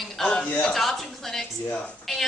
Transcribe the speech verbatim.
um, oh, yeah. adoption clinics. Yeah. And